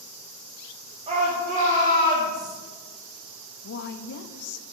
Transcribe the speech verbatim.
Advance! Why, yes.